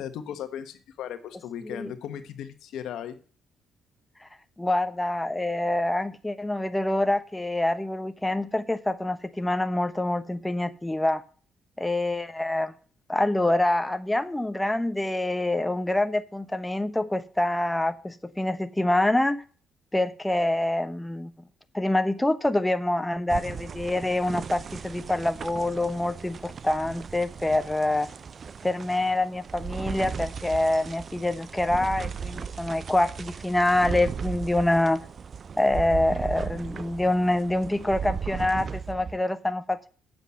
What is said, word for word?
Tu cosa pensi di fare questo weekend? Sì. Come ti delizierai? Guarda, eh, anche io non vedo l'ora che arrivi il weekend perché è stata una settimana molto molto impegnativa. E, eh, allora, abbiamo un grande, un grande appuntamento questa, questo fine settimana perché mh, prima di tutto dobbiamo andare a vedere una partita di pallavolo molto importante per, per me e la mia famiglia perché mia figlia giocherà e quindi sono ai quarti di finale di, una, eh, di, un, di un piccolo campionato insomma, che loro stanno facendo.